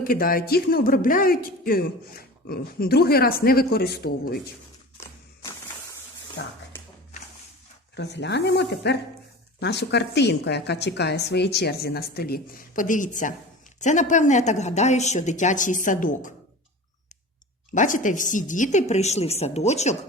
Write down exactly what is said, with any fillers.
кидають. Їх не обробляють, другий раз не використовують. Так, розглянемо тепер нашу картинку, яка чекає своєї черзі на столі. Подивіться, це, напевно, я так гадаю, що дитячий садок. Бачите, всі діти прийшли в садочок